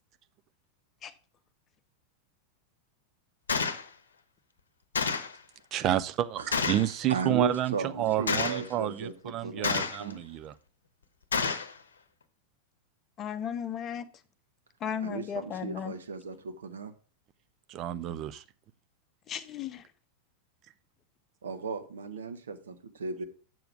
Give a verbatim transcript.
کسرا این سیت امیر اومدم که آرمان رو سالمی تارگت تارگت کنم میکنه. گردم بگیرم. آرمان اومد. آرمان امیر بیا سام میشه یه بالا. خواهشی ازت بکنم. جان داداش. آقا من ننشستم تو تیبل